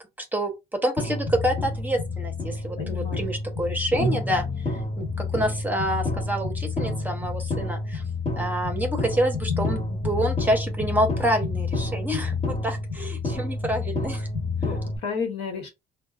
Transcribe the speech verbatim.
К что потом последует какая-то ответственность, если вот ты вот Понимаю. примешь такое решение, да. Как у нас, а, сказала учительница моего сына, а, мне бы хотелось бы, что он бы он чаще принимал правильные решения, вот так, чем неправильные. Это правильное реш